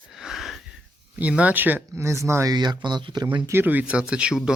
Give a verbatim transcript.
Іначе не знаю, як вона тут ремонтується, це чудо.